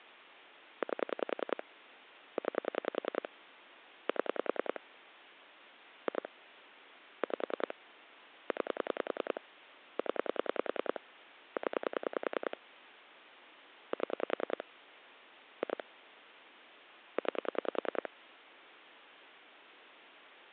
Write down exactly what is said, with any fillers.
(no speech)